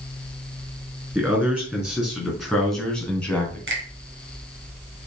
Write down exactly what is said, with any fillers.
The others consisted of trousers and jacket.